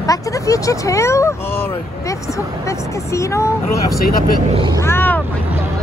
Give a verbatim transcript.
Back to the Future two? Alright. Biff's, Biff's Casino? I don't think I've seen that bit. Oh my god.